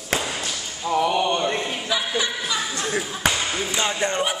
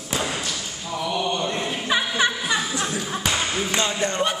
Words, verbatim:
Oh, we've knocked down all